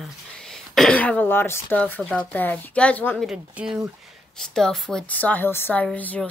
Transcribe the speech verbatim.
I have a lot of stuff about that. If you guys want me to do stuff with Sahil Cyrus zero